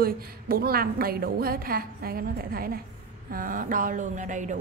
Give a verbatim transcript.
bốn mươi lăm đầy đủ hết ha. Đây các nó thể thấy này. Đó, đo lường là đầy đủ.